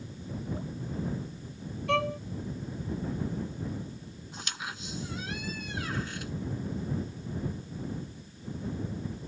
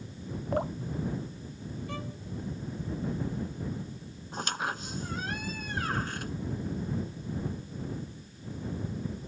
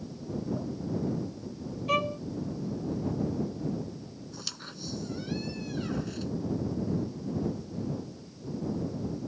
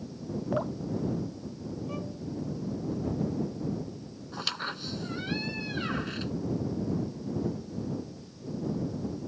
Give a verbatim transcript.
(no speech)